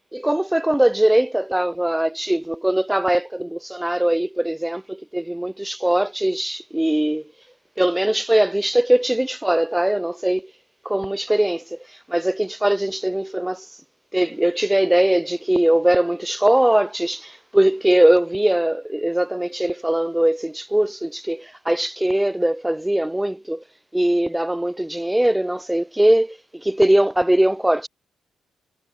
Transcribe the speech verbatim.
E como foi quando a direita estava ativa? Quando estava a época do Bolsonaro aí, por exemplo, que teve muitos cortes e pelo menos foi a vista que eu tive de fora, tá? Eu não sei como experiência, mas aqui de fora a gente teve informação, eu tive a ideia de que houveram muitos cortes, porque eu via exatamente ele falando esse discurso de que a esquerda fazia muito e dava muito dinheiro, e não sei o quê, e que teriam, haveriam cortes.